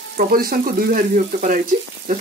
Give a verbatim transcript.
preposition को दुई भाग विभक्त कराई